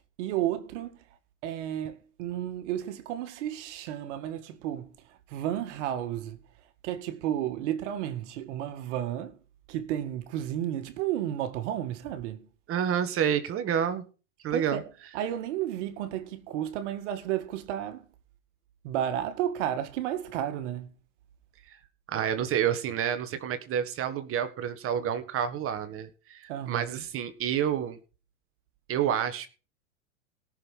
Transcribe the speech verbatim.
E outro é. hum, eu esqueci como se chama, mas é tipo Van House. Que é tipo, literalmente, uma van que tem cozinha, tipo um motorhome, sabe? Aham, sei, que legal. Que Pois legal. é. Aí eu nem vi quanto é que custa, mas acho que deve custar barato ou caro? Acho que mais caro, né? Ah, eu não sei, eu assim, né? Eu não sei como é que deve ser aluguel, por exemplo, se alugar um carro lá, né? Mas Aham. assim, eu eu acho